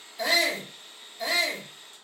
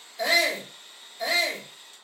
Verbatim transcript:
Hey! Hey!